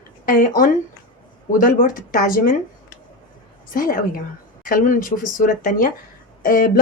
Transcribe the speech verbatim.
اون وده البارت بتاع جيمين. سهل قوي يا جماعه. خلونا نشوف الصوره الثانيه.